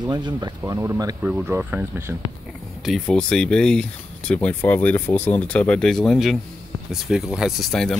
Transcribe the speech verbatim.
Diesel engine backed by an automatic rear-wheel drive transmission. D four C B, two point five litre four-cylinder turbo diesel engine. This vehicle has sustained a